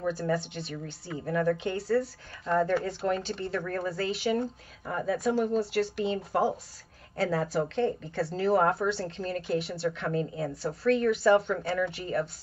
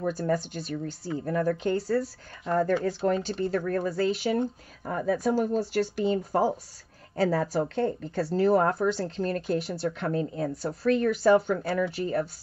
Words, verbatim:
words and messages you receive. In other cases, uh, there is going to be the realization uh, that someone was just being false. And that's okay, because new offers and communications are coming in. So free yourself from energy of